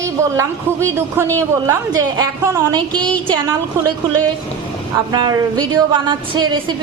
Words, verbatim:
বললাম, খুবই দুঃখ নিয়ে বললাম যে এখন অনেকেই চ্যানেল খুলে খুলে আপনার ভিডিও বানাচ্ছে, রেসিপি